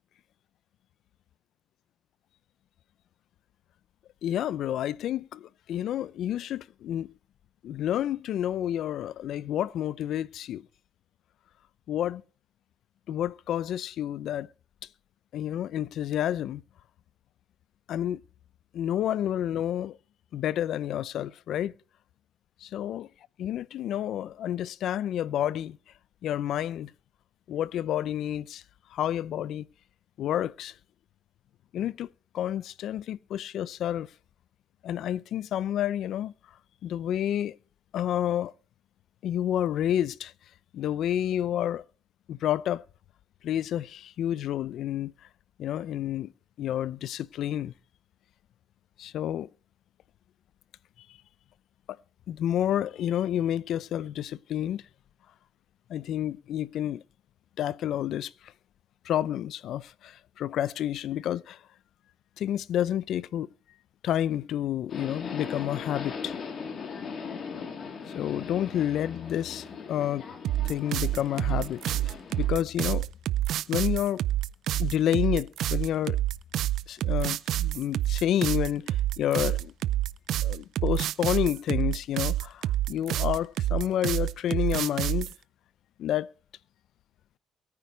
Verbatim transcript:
Yeah, bro, I think, you know, you should mm, learn to know your, like, what motivates you, what what causes you that, you know, enthusiasm. I mean, no one will know better than yourself, right? So you need to know, understand your body, your mind, what your body needs, how your body works. You need to constantly push yourself. And I think somewhere, you know, the way uh, you are raised, the way you are brought up plays a huge role in, you know, in your discipline. So the more, you know, you make yourself disciplined, I think you can tackle all these problems of procrastination, because things doesn't take l- time to, you know, become a habit. So don't let this uh, thing become a habit, because, you know, when you're delaying it, when you're uh, mm, saying, when you're postponing things, you know, you are somewhere, you're training your mind that